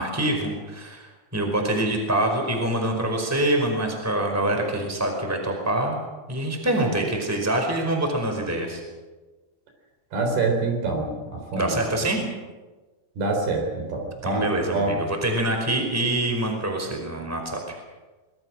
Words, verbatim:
arquivo, e eu boto ele editado e vou mandando pra você, mando mais pra galera que a gente sabe que vai topar. E a gente pergunta aí o que que vocês acham e eles vão botando as ideias. Tá certo, então. Dá Afonso. certo assim? Dá certo, então. Então, Tá? beleza, meu amigo. Eu vou Ó, terminar aqui e mando pra você no no WhatsApp.